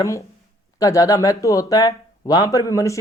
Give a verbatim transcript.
धर्म का ज़्यादा महत्व होता है, वहाँ पर भी मनुष्य